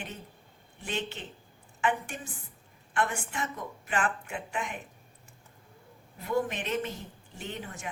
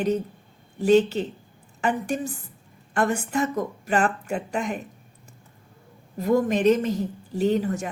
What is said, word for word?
लेके अंतिम अवस्था को प्राप्त करता है वो मेरे में ही लीन हो जाता है।